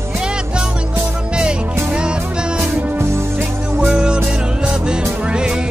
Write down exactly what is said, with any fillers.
Yeah, darling, gonna make it happen. Take the world in a loving embrace.